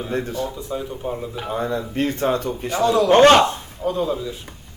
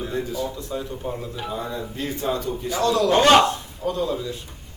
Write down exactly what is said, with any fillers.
Nedir? Orta sahayı toparladı. Aynen. Bir tane top geçti. O da olabilir. Baba! O da olabilir.